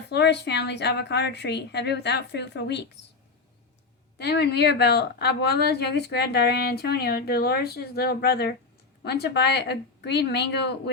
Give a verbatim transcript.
Flores family's avocado tree had been without fruit for weeks. Then when Mirabel, Abuela's youngest granddaughter, and Antonio, Dolores' little brother, went to buy a green mango with